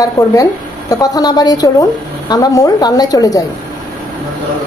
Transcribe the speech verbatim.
করবেন। তো কথা না বাড়িয়ে চলুন আমরা মূল রান্নায় চলে যাই।